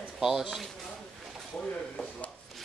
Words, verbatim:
It's polished.